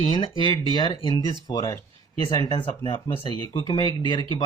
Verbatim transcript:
scene A dear in this forest, ये sentence अपने आप में सही है क्योंकि मैं एक डियर की